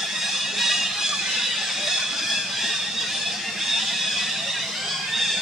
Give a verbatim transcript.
(no speech)